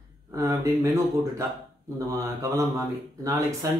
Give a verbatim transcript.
அப்படின்னு மெனு போட்டுட்டா இந்த கவலம் மாமி. நாளைக்கு சண்டே